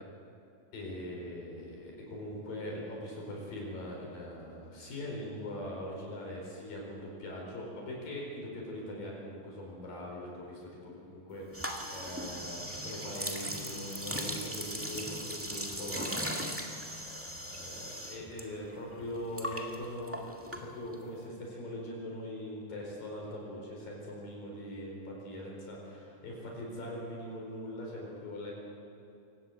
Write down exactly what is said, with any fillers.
E, e comunque ho visto quel film in, sia in lingua originale sia con doppiaggio. Vabbè che i doppiatori italiani comunque sono bravi, perché ho visto tipo comunque eh, alcune parenti non ho visto ed è proprio leggono proprio come se stessimo leggendo noi un testo ad alta voce senza un minimo di empatia, senza enfatizzare un minimo nulla, cioè proprio